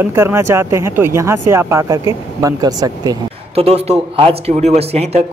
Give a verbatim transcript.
बंद करना चाहते हैं तो यहाँ से आप आकर के बंद कर सकते हैं। तो दोस्तों आज की वीडियो बस यहीं तक।